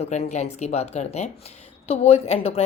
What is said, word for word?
endocrine glands की बात करते हैं तो वो एक एंडोक्राइन